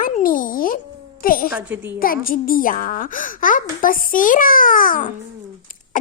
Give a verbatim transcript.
ने तज दिया, तज दिया बसेरा।